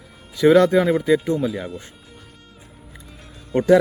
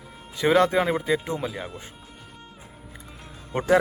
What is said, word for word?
ശിവരാത്രിയാണ് ഇവിടുത്തെ ഏറ്റവും വലിയ ആഘോഷം. ഒട്ടേറെ